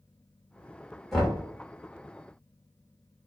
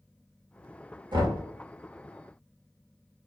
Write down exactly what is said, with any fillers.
(no speech)